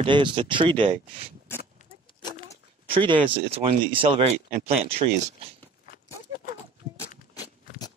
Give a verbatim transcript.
Today is the tree day. Tree day is it's when you celebrate and plant trees.